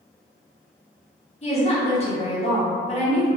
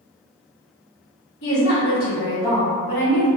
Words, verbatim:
He is not lived here very long, but I knew